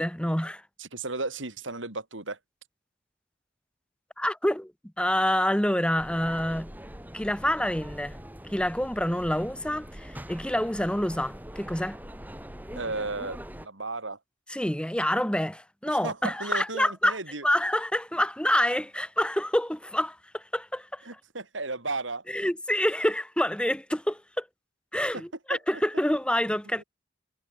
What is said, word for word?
No. Sì, che stanno, da- sì, stanno le battute. Ah, allora, eh, chi la fa la vende, chi la compra non la usa e chi la usa non lo sa. Che cos'è? Eh, la bara. Sì, yeah, vabbè, no. Non, non- non è di... Ma, ma dai, ma non fa. È la bara? Sì, maledetto. Vai, tocca a te.